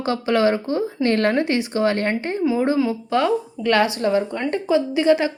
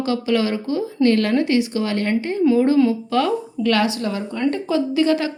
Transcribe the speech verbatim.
కప్పుల వరకు నీళ్ళను తీసుకోవాలి. అంటే మూడు ముప్పావు గ్లాసుల వరకు, అంటే కొద్దిగా తక్కువ